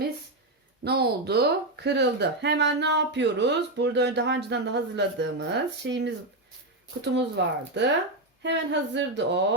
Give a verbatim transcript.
ne oldu? Kırıldı. Hemen ne yapıyoruz? Burada daha önceden de hazırladığımız şeyimiz, kutumuz vardı. Hemen hazırdı o.